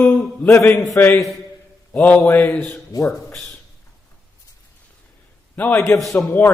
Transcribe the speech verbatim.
True living faith always works. Now I give some warning.